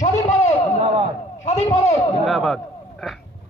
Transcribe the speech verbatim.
স্বাধীন ভারত, স্বাধীন ভারত।